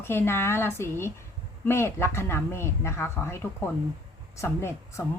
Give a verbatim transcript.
โอเคนะราศีเมษลัคนาเมษนะคะขอให้ทุกคนสำเร็จสม